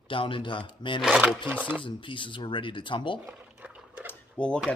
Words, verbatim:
down into manageable pieces and pieces we're ready to tumble. We'll look at